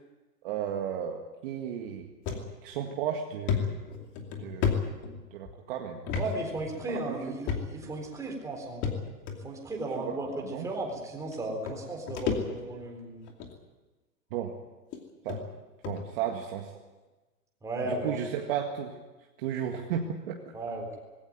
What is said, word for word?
heu, qui qui sont proches de de de la coca, mais Ouais, mais ils font c'est pas exprès, la hein, même chose. ils ils font exprès, je pense, hein. Ils font exprès Je d'avoir sais un pas. goût un peu Ah bon? différent, parce que sinon ça a aucun sens d'avoir exactement le même goût. Bon, ça bon, ça a du sens. Ouais, Du coup, je ouais, sais pas tout toujours. ouais, ok.